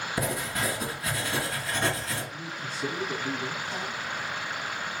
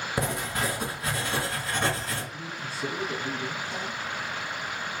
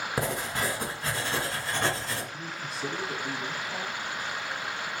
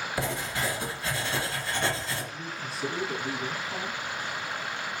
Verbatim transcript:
You consider that we went back?